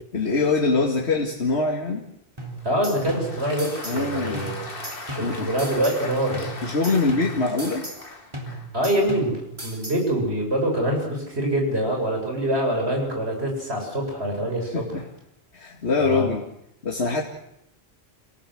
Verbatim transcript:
الاي اي ده اللي هو الذكاء الاصطناعي يعني؟ اه الذكاء الاصطناعي ده شغل دلوقتي هو شغل من البيت معقوله؟ اه يا ابني من البيت وبيقبضوا كمان فلوس كتير جدا. اه ولا تقول لي بقى ولا بنك ولا تسعة الصبح ولا تمانية الصبح. لا يا راجل، بس انا حتى